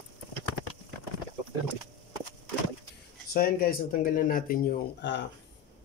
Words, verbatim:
So ayan guys, natanggalan natin yung uh,